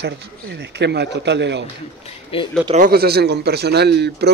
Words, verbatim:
El esquema total de la obra. Eh, ¿Los trabajos se hacen con personal propio?